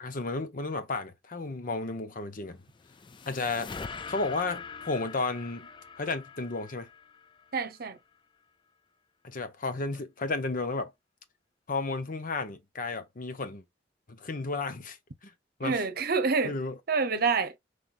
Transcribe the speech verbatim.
อ่ะส่วนมนุษย์มนุษย์หมาป่าเนี่ยถ้ามึงมองในมุมความเป็นจริงอ่ะอาจจะเขาบอกว่าโผล่มาตอนพระจันทร์เต็มดวงใช่ไหมใช่ใช่อาจจะแบบพอพระจันทร์พระจันทร์เต็มดวงแล้วแบบฮอร์โมนพุ่งพล่านนี่กลายแบบมีขนขึ้นทั่วร่าง เอมั้งอก็เออไม่รู้ก็เป็นไปได้